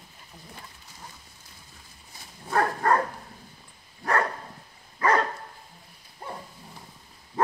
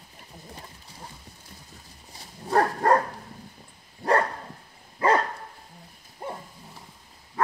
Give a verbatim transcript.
(no speech)